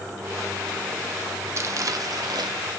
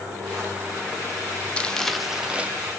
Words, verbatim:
(no speech)